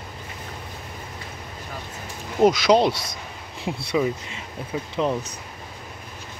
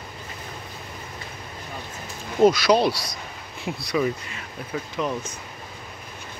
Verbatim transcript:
Oh, shawls. Oh, sorry. I thought towels.